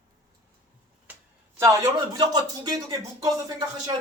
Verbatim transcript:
자, 여러분 무조건 두 개 두 개 묶어서 생각하셔야